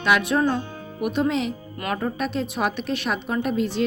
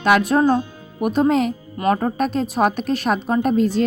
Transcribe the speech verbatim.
তার জন্য প্রথমে মটরটাকে ছ থেকে সাত ঘন্টা ভিজিয়ে